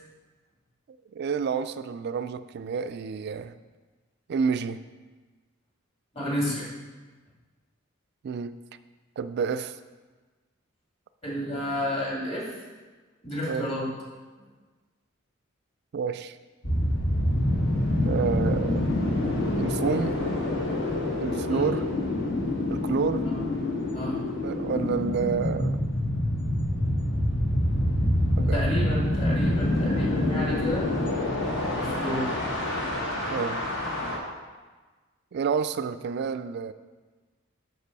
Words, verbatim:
ايه العنصر اللي رمزه الكيميائي ام جي؟ مم. طب اف. اه ماشي. آه الفوم، الفلور، الكلور، ولا ال ولا ايه؟ تقريبا تقريبا تقريبا يعني كده. الفلور. اه ايه العنصر الكيميائي